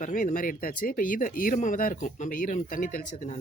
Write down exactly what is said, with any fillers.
பாருங்கள் இந்த மாதிரி எடுத்தாச்சு. இப்போ இது ஈரமாக தான் இருக்கும், நம்ம ஈரம் தண்ணி தெளிச்சதுனால.